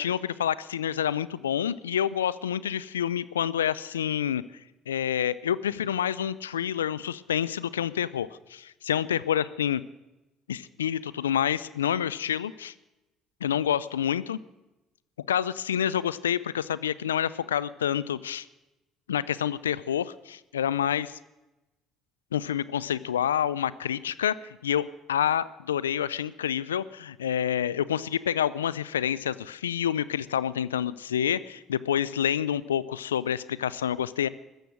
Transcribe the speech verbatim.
tinha ouvido falar que Sinners era muito bom, e eu gosto muito de filme quando é assim... É, eu prefiro mais um thriller, um suspense do que um terror. Se é um terror assim, espírito e tudo mais, não é meu estilo. Eu não gosto muito. O caso de Sinners eu gostei porque eu sabia que não era focado tanto na questão do terror, era mais um filme conceitual, uma crítica, e eu adorei, eu achei incrível. É, eu consegui pegar algumas referências do filme, o que eles estavam tentando dizer, depois lendo um pouco sobre a explicação eu gostei